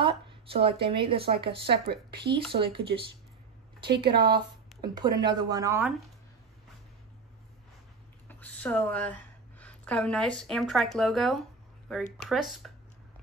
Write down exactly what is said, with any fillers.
So like they made this like a separate piece so they could just take it off and put another one on. So uh, it's kind of a nice Amtrak logo, very crisp.